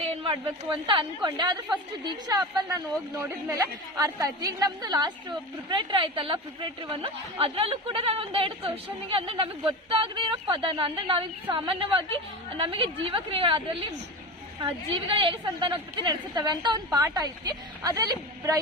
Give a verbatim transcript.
ಏನ್ ಮಾಡ್ಬೇಕು ಅಂತ ಅನ್ಕೊಂಡೆ. ಆದ್ರೆ ಫಸ್ಟ್ ದೀಕ್ಷಾ ಆಪಲ್ ನಾನು ಹೋಗಿ ನೋಡಿದ್ಮೇಲೆ ಅರ್ಥ ಆಯ್ತು. ಈಗ ನಮ್ದು ಲಾಸ್ಟ್ ಪ್ರಿಪರೇಟರಿ ಆಯ್ತಲ್ಲ, ಪ್ರಿಪರೇಟರಿ ಒನ್, ಅದ್ರಲ್ಲೂ ಕೂಡ ನಾನು ಒಂದೆರಡು ಕ್ವಶನ್ಗೆ ಅಂದ್ರೆ ನಮಗೆ ಗೊತ್ತಾಗದೇ ಇರೋ ಪದನ ಅಂದ್ರೆ ನಾವೀಗ ಸಾಮಾನ್ಯವಾಗಿ ನಮಗೆ ಜೀವಕ್ರಿಯೆ ಅದರಲ್ಲಿ ಜೀವಿಗಳು ಹೇಗೆ ಸಂತಾನೋತ್ಪತ್ತಿ ನಡೆಸುತ್ತವೆ ಅಂತ ಒಂದು ಪಾಠ ಐತಿ. ಅದರಲ್ಲಿ